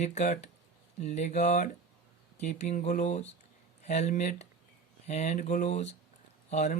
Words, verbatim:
jacket, Lagarde, keeping gloves, helmet, hand gloves, arm